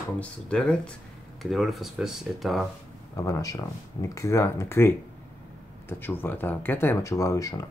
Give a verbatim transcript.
הכל מסודרת, כדי לא לפספס את ההבנה שלנו. נקרא, נקריא את התשובה, את הקטע עם התשובה הראשונה.